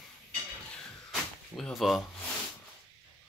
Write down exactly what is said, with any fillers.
We have a